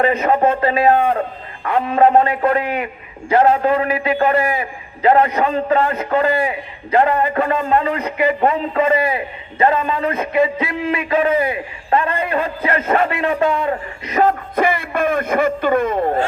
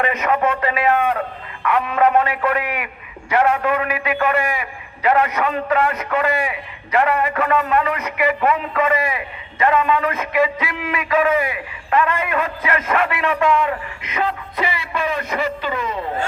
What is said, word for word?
শপথ নেয়ার আমরা মনে করি যারা দুর্নীতি করে, যারা সন্ত্রাস করে, যারা এখনো মানুষকে গুম করে, যারা মানুষকে জিম্মি করে, তারাই হচ্ছে স্বাধীনতার সবচেয়ে বড় শত্রু।